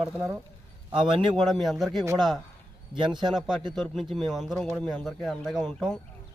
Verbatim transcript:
పడుతున్నారు అవన్నీ కూడా మీ అందరికీ కూడా జనసేన పార్టీ తరపు నుంచి మేము అందరం కూడా మీ అందరికీ అండగా ఉంటాం.